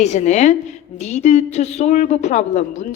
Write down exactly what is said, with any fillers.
이제는 need to solve problem,